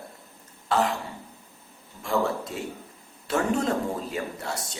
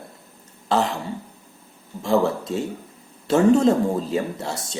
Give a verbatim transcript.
అహం భవత్యై తండుల మూల్యం దాస్యామి.